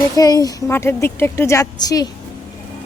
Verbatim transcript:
এই মাঠের দিকটা একটু যাচ্ছি।